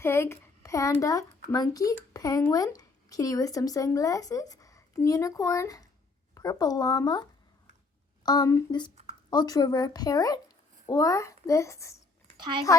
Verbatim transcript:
pig, panda, monkey, penguin, kitty with some sunglasses, unicorn, purple llama, um, this ultra rare parrot, or this tiger.